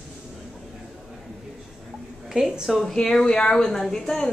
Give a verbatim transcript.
Okay, so here we are with Nandita.